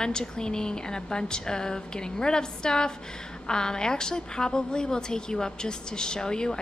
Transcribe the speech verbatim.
bunch of cleaning and a bunch of getting rid of stuff. Um, I actually probably will take you up just to show you.